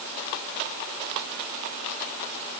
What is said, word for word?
(no speech)